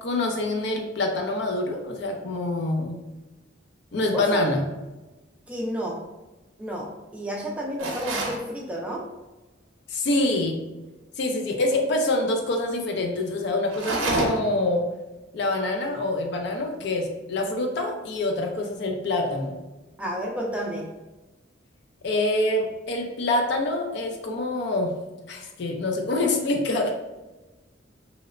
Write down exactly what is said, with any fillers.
¿Conocen el plátano maduro? O sea, como... No es Vos banana. que no, no. Y allá también lo estamos haciendo frito, ¿no? Sí, sí, sí, sí. Es que, pues son dos cosas diferentes. O sea, una cosa es como la banana o el banano, que es la fruta, y otra cosa es el plátano. A ver, contame. Eh, el plátano es como... ay, es que no sé cómo explicar.